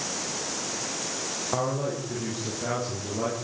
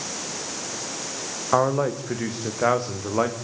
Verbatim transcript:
Our light produced a thousand delightful